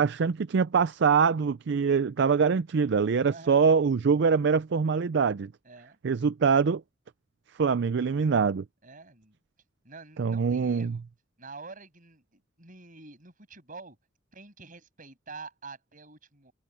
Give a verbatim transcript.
achando que tinha passado, que estava garantido. Ali era É, só, o jogo era mera formalidade. é, Resultado, Flamengo eliminado. é. Não, não tem Então, erro. Na hora que ni- no futebol tem que respeitar até o último.